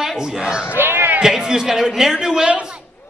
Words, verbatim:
Oh, yeah. Yeah. Okay, if you just got ne'er-do-wells,